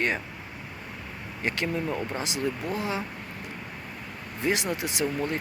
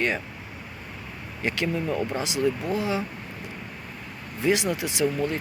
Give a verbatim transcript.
якими ми образили Бога, визнати це в молитві.